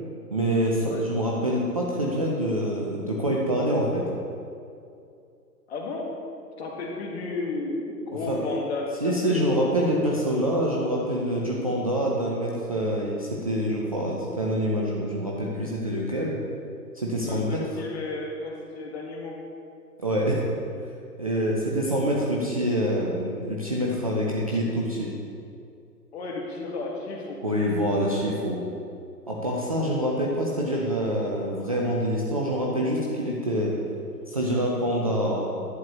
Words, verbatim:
Mais ça, je me rappelle pas très bien de, de quoi il parlait en fait. Ah bon? Tu te rappelles plus du gros Enfin, panda qui si, si, je me s'appelait rappelle les personnages, je me rappelle du panda, d'un maître, euh, c'était, je crois, c'était un animal, je, je me rappelle plus c'était lequel. C'était son quand vous maître. étiez, le- quand vous étiez d'animaux. Ouais. Et c'était son maître, le petit, euh, le petit maître avec qui est tout petit. Ouais, le petit rat, Chifu. Oui, voilà, Shifu. À part ça, je me rappelle pas, c'est-à-dire euh, vraiment de l'histoire, je me rappelle juste qu'il était, c'est-à-dire un panda